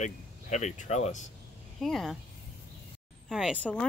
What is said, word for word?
Big, heavy trellis. Yeah. All right, so